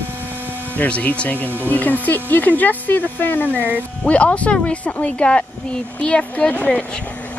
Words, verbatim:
There's the heatsink in blue. You can see, you can just see the fan in there. We also recently got the B F Goodrich